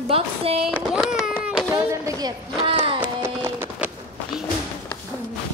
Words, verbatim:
Unboxing. Yeah. Show them the gift. Hi.